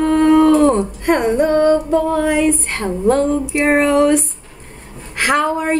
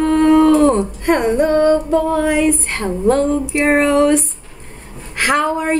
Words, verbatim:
Hello boys, hello girls, how are